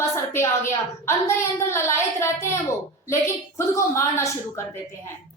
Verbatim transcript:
Sir पे आ गया, अंदर ही अंदर ललायत रहते हैं वो, लेकिन खुद को मारना शुरू कर देते हैं।